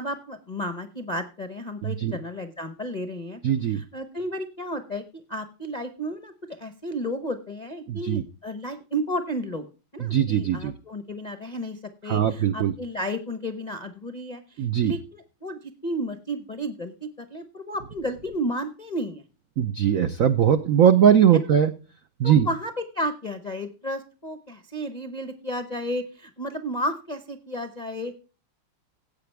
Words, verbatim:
अब आप मामा की बात करें, हम तो एक जी। जनरल एग्ज़ाम्पल ले रहे हैं। जी, जी। अ, कई बारी क्या होता है कि आपकी लाइफ़ में ना कुछ ऐसे लोग होते हैं कि जी। अ, लाइक इम्पोर्टेंट लोग, है ना? जी, जी, कि जी, जी। आप उनके बिना रह नहीं सकते, हाँ, बिल्कुल। आपकी लाइफ़ उनके बिना अधूरी है। जी। लेकिन वो जितनी मर्ज़ी बड़ी गलती कर ले, पर वो अपनी गलती मानते नहीं हैं, जी, ऐसा बहुत बहुत बारी है ना? होता है। तो जी। वहाँ पे क्या किया जाए? ट्रस्ट को कैसे रीबिल्ड किया जाए? मतलब माफ़ कैसे किया जाए?